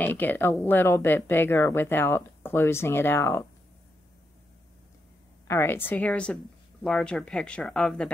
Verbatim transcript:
make it a little bit bigger without closing it out. All right, so here's a larger picture of the